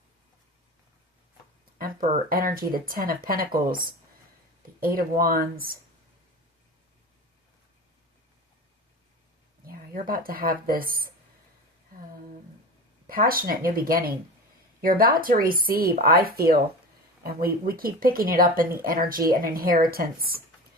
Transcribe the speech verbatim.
Emperor energy, the Ten of Pentacles, the Eight of Wands. Yeah, you're about to have this um, passionate new beginning. You're about to receive, I feel, and we, we keep picking it up in the energy and inheritance.